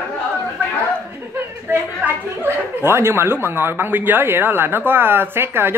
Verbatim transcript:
Ủa nhưng mà lúc mà ngồi băng biên giới vậy đó là nó có xét